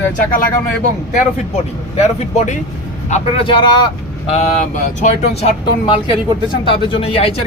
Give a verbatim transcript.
চাকা লাগানো এবং তেরো ফিট বডি তেরো ফিট বডি আপনারা যারা ছয় টন সাত টন মাল ক্যারি করতেছেন তাদের জন্য এই আইচার